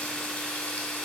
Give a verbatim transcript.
(no speech)